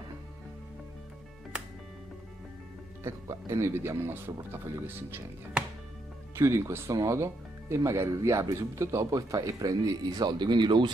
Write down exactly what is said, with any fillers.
Ecco qua, e noi vediamo il nostro portafoglio che si incendia. Chiudi in questo modo e magari riapri subito dopo e, fai, e prendi i soldi, quindi lo usi